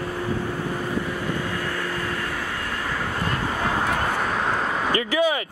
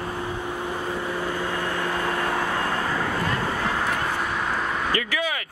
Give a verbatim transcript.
You're good.